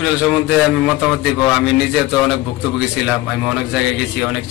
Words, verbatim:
সম্বন্ধে আমি মতামত দিব। আমি নিজে তো অনেক ভুক্তভোগী ছিলাম, আমি অনেক জায়গায় গেছি, অনেক